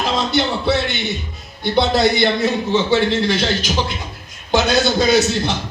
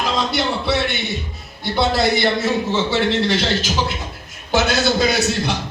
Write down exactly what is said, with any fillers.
Nawaambia kwa kweli, ibada hii ya Mungu kwa kweli mimi nimeshaichoka. Bwana Yesu pewe sifa.